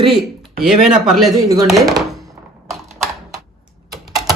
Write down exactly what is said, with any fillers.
Three ఏవైనా పర్లేదు. ఇదిగోండి